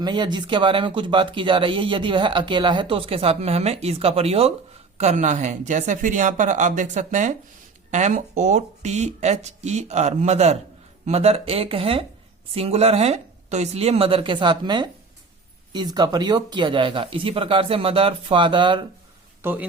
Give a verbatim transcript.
में या जिसके बारे में कुछ बात की जा रही है, यदि वह अकेला है तो उसके साथ में हमें इज का प्रयोग करना है। जैसे फिर यहाँ पर आप देख सकते हैं M O T H E R, mother. Mother एक है, सिंगुलर है, तो इसलिए मदर के साथ में इज का प्रयोग किया जाएगा। इसी प्रकार से मदर, फादर, तो इन